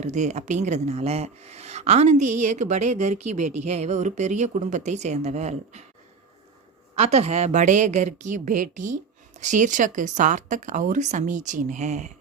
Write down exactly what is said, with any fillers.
வருது அப்படிங்கிறதுனால ஆனந்தி ஏக்கு படே கர்கி பேட்டிகை, இவ ஒரு பெரிய குடும்பத்தை சேர்ந்தவள். அத்தக படே கர்கி பேட்டி शीर्षक सार्थक और समीचीन है.